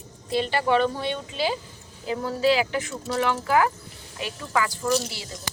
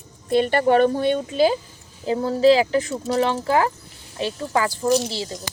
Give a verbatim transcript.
তেলটা গরম হয়ে উঠলে এর মধ্যে একটা শুকনো লঙ্কা আর একটু পাঁচফোড়ন দিয়ে দেবো।